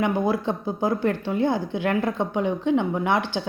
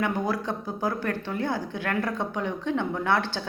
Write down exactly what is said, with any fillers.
நம்ம ஒரு கப்பு பருப்பு எடுத்தோம் இல்லையா, அதுக்கு ரெண்டரை கப் அளவுக்கு நம்ம நாட்டு சக்கரை